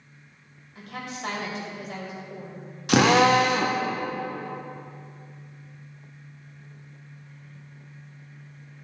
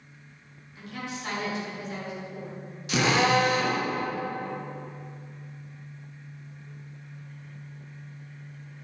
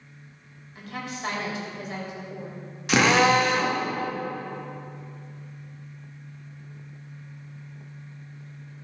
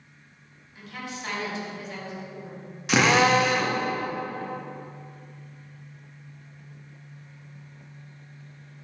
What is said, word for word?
I kept silent because I was poor.